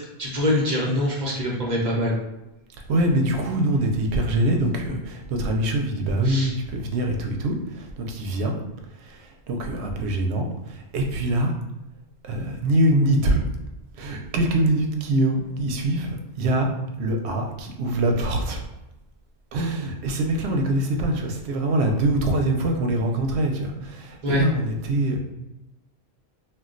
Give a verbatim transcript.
Tu pourrais lui dire non, je pense qu'il le prendrait pas mal. Ouais, mais du coup, nous, on était hyper gênés, donc euh, notre ami chauve, il dit, bah oui, tu peux venir et tout et tout. Donc il vient, donc euh, un peu gênant. Et puis là, euh, ni une ni deux, quelques minutes qui, qui suivent, il y a le A qui ouvre la porte. Et ces mecs-là, on les connaissait pas, tu vois. C'était vraiment la deux ou troisième fois qu'on les rencontrait, tu vois. Et Ouais. là, on était